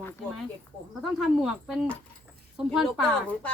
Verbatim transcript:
ใช่ไหมเราต้องทำหมวกเป็นสมพรปาก